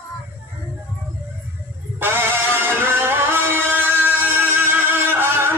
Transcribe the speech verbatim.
(no speech)